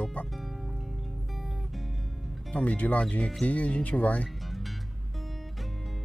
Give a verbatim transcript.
Opa. Vamos medir de ladinho aqui e a gente vai